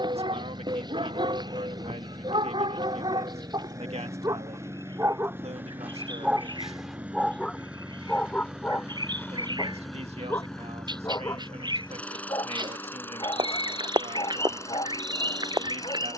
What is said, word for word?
Sparrow became Edith, and Lorna Hydrogen became Edith Feelings, the gas tally, ballooned in Australia. But in the midst of these yells and howls, a strange, unexpected mail seemed to impress me, for I was looking for, at least that